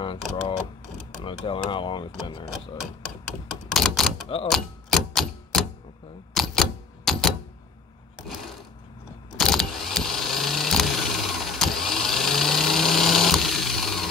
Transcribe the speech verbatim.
straw. No telling how long it's been there, so. Uh oh. Okay.